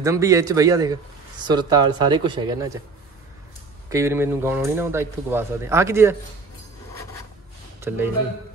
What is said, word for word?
दम भी ये भैया देख सुर ताल सारे कुछ है इन्हां च कई बार मैनू गाउणा नहीं ना आउंदा इत्थों गवा सकदे आ कि जी चले नहीं